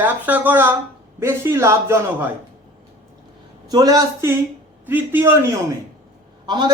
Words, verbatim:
ব্যবসা করা বেশি লাভজনক হয়। চলে আসছি তৃতীয় নিয়মে। আমাদের